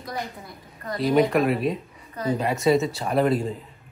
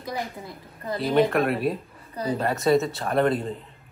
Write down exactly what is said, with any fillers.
ఈ మెట్ కలర్ ఇవి back side అయితే చాలా పెరిగినాయి.